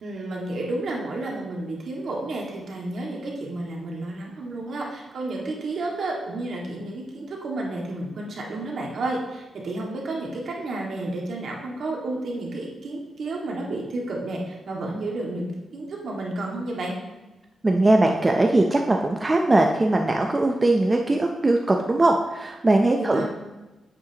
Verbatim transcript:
Ừm, mình nghĩ đúng là mỗi lần mà mình bị thiếu ngủ nè, thì toàn nhớ những cái chuyện mà làm mình lo lắng hông luôn á. Còn những cái ký ức á, cũng như là, kiểu, những cái kiến thức của mình nè thì mình quên sạch luôn đó bạn ơi. Vậy thì hông biết có những cái cách nào nè để cho não không có ưu tiên những cái ý kiến ký ức mà nó bị tiêu cực nè, mà vẫn giữ được những cái kiến thức mà mình cần hông vậy bạn? Mình nghe bạn kể thì chắc là cũng khá mệt khi mà não cứ ưu tiên những cái ký ức tiêu cực, đúng hông? Bạn hãy Ừ thử ha.